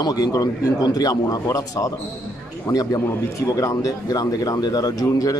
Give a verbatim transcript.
Diciamo che incontriamo una corazzata, ma noi abbiamo un obiettivo grande, grande, grande da raggiungere.